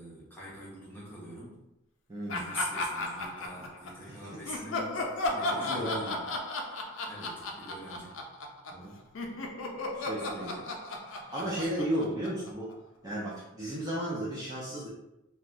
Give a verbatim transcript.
Kaykay yurdunda kalıyorum. Hmm. Hatta Y T K'da beslenim. Evet, bir öğrenci. Ama şey de iyi oldu biliyor musun? Bu, yani bak bizim zamanımızda biz şanssızdık.